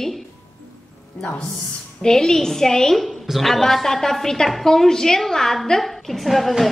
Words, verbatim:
Nossa, delícia, hein? A batata frita congelada. O que, que você vai fazer?